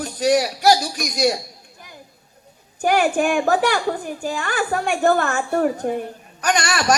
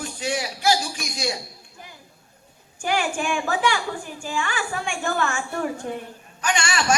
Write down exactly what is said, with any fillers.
છે કે દુખી છે? છે છે બધા ખુશી છે. આ સમય જોવા આતુર છે. અને આ